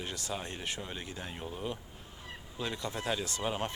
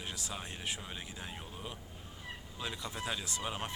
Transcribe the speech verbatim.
Sahile şöyle giden yolu. Burada bir kafeteryası var ama